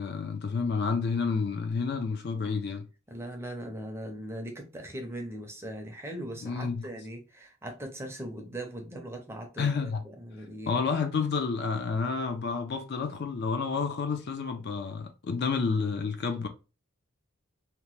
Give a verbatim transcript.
آه، انت فاهم، انا عندي هنا من هنا المشوار بعيد يعني. لا لا لا لا لا لا، دي كانت تأخير مني بس يعني حلو، بس قعدت مم. يعني قعدت اتسرسب قدام قدام لغاية ما قعدت قدام بقى هو يعني. الواحد بيفضل، آه، انا ب- بفضل ادخل، لو انا ورا خالص لازم ابقى قدام ال- الكاب.